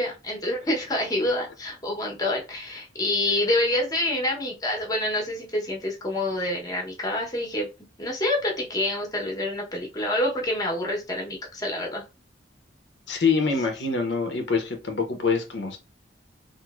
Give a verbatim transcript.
Entonces eso ayuda un montón. Y deberías de venir a mi casa. Bueno, no sé si te sientes cómodo de venir a mi casa y que, no sé, platiquemos, tal vez ver una película o algo, porque me aburre estar en mi casa, la verdad. Sí, me imagino, ¿no? Y pues que tampoco puedes como